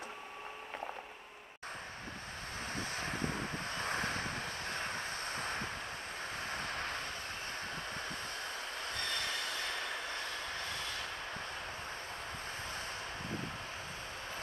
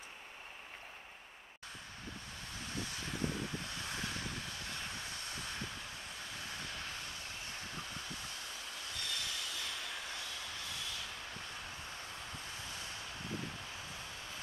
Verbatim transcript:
(no speech)